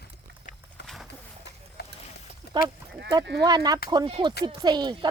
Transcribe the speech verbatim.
ก็ก็ว่านับคนพูดสิบสี่ก็